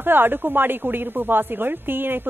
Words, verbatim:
அடுக்குமாடி குடியிருப்பு வாசிகள் தீயணைப்பு